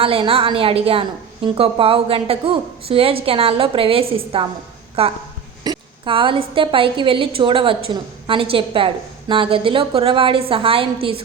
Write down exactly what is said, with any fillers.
కెనాలేనా అని అడిగాను. ఇంకో పావు గంటకు సూయజ్ కెనాల్లో ప్రవేశిస్తాము. కా కావలిస్తే పైకి వెళ్ళి చూడవచ్చును అని చెప్పాడు. నా గదిలో కుర్రవాడి సహాయం తీసుకు